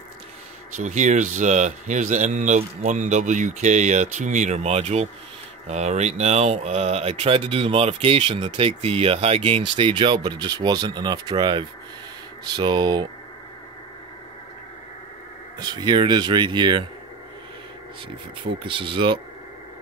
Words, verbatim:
So here's uh, here's the N one W K uh, two meter module. Uh, right now, uh, I tried to do the modification to take the uh, high gain stage out, but it just wasn't enough drive. So, so here it is right here. See if it focuses up.